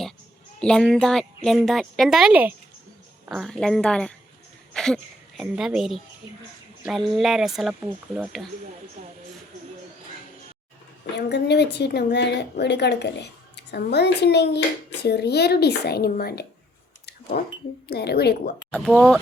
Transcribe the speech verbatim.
ലന്താൻ ലന്താൻ ലന്താനല്ലേ? ആ ലന്താന എന്താ പേര്. നല്ല രസമുള്ള പൂക്കളും കേട്ടോ. നമുക്കതിനെ വെച്ചിട്ട് നമുക്ക് അവിടെ വീട് കിടക്കല്ലേ. സംഭവം എന്ന് വെച്ചിട്ടുണ്ടെങ്കിൽ ചെറിയൊരു ഡിസൈൻ ഇമ്മാൻ്റെ. അപ്പോൾ നേരെ വീടേക്ക് പോവാം. അപ്പോൾ